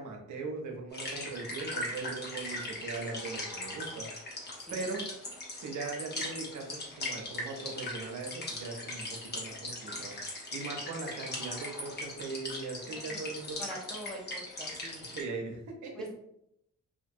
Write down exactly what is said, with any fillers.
amateur, de forma no competitiva, no es algo que queda la gusta. Pero si ya ya quiero dedicarse como de forma profesional a eso, ya es un poquito más complicado. Y más con la cantidad de cosas que hay, ya es que ya no es para todo el podcast. Sí, sí. Pues